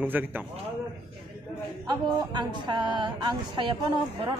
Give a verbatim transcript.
Nungsa kitang. Abo angsa angsa ya pano borok